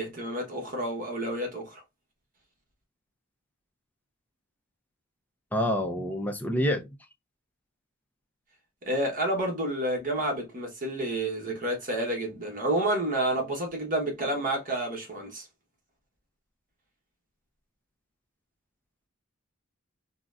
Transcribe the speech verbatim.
اهتمامات أخرى وأولويات أخرى. اه ومسؤوليات. آه، أنا برضو الجامعة بتمثل لي ذكريات سعيدة جدا. عموما أنا اتبسطت جدا بالكلام معاك يا باشمهندس.